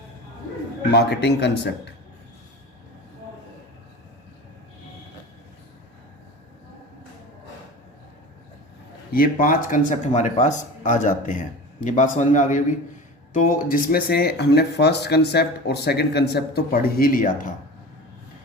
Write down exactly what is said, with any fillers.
marketing concept. ये पांच concept हमारे पास आ जाते हैं। ये बात समझ में आ गई होगी। तो जिसमें से हमने फर्स्ट कंसेप्ट और सेकंड कंसेप्ट तो पढ़ ही लिया था।